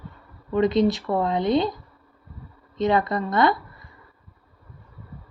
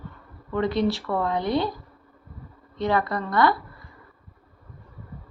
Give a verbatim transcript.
ఉడికించుకోవాలి. ఈ రకంగా